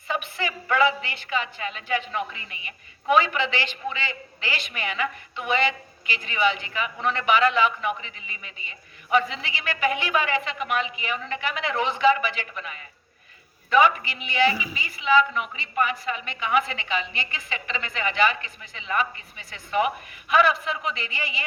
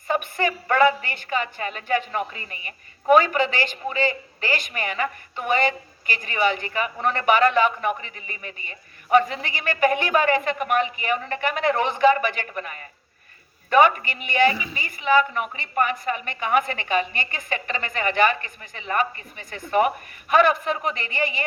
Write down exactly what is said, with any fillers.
सबसे बड़ा देश का चैलेंज आज नौकरी नहीं है। कोई प्रदेश पूरे देश में है ना तो वो है केजरीवाल जी का। उन्होंने बारह लाख नौकरी दिल्ली में दी है और जिंदगी में पहली बार ऐसा कमाल किया है। उन्होंने कहा मैंने रोजगार बजट बनाया है, डॉट गिन लिया है कि बीस लाख नौकरी पांच साल में कहां से निकालनी है, किस सेक्टर में से हजार, किस में से लाख, किस में से सौ, हर अफसर को दे दिया। ये